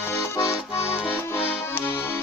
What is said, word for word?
(no speech)